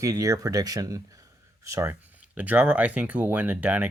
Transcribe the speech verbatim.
Good year prediction. Sorry. The driver I think who will win the Dyna